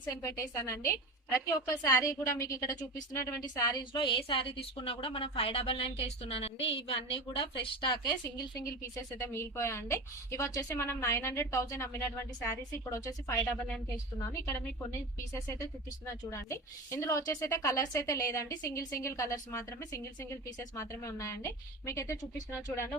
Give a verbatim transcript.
Send పెట్టేస్తానండి. ప్రతి ఒక్క శారీ కూడా మీకు ఇక్కడ చూపిస్తున్నటువంటి శారీస్ లో ఏ శారీ తీసుకున్నా కూడా మనం ఫైవ్ డబల్ నైన్ కి ఇస్తున్నానండి. ఇవన్నీ కూడా ఫ్రెష్ స్టాకే, సింగిల్ సింగిల్ పీసెస్ అయితే మిగిలిపోయాయండి. ఇవి వచ్చేసి మనం నైన్ హండ్రెడ్ థౌసండ్ అమ్మినటువంటి శారీస్ ఇక్కడ వచ్చేసి ఫైవ్ డబల్ నైన్ కి ఇస్తున్నాను. ఇక్కడ మీకు కొన్ని పీసెస్ అయితే చూపిస్తున్నా చూడండి. ఇందులో వచ్చేసి అయితే కలర్స్ అయితే లేదండి, సింగిల్ సింగిల్ కలర్స్ మాత్రమే, సింగిల్ సింగిల్ పీసెస్ మాత్రమే ఉన్నాయండి. మీకైతే చూపిస్తున్నా చూడండి.